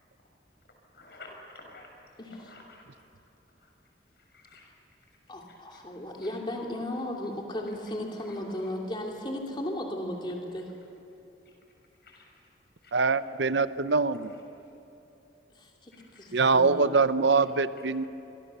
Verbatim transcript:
Ah, Allah! Ya, ben inanamadım o kadının seni tanımadığını. Yani seni tanımadım mı diyor bir de. Ha, beni hatırlamamış. Siktir Ya o ya. kadar muhabbet bin